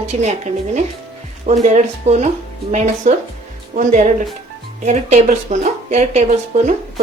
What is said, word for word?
ದಾಲ್ಚಿನ್ನಿ ಹಾಕ್ಕೊಂಡಿದ್ದೀನಿ, ಒಂದೆರಡು ಸ್ಪೂನು ಮೆಣಸು, ಒಂದೆರಡು ಎರಡು ಟೇಬಲ್ ಸ್ಪೂನು ಎರಡು ಟೇಬಲ್ ಸ್ಪೂನು